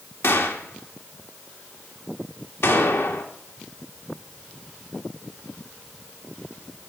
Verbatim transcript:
(no speech)